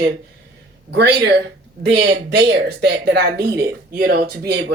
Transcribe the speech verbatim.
greater than theirs that, that I needed, you know, to be able